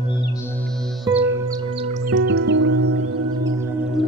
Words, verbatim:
(no speech)